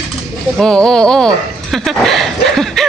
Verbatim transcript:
Oo, oo, oo.